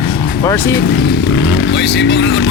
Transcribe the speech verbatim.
Proceed.